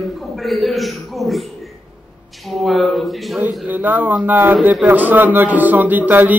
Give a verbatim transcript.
Oui, et là on a des personnes qui sont d'Italie.